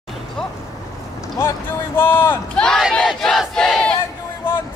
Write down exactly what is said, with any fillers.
What do we want? Climate justice!